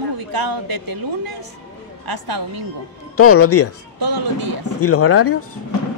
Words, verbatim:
Ubicados desde lunes hasta domingo. ¿Todos los días? Todos los días. ¿Y los horarios?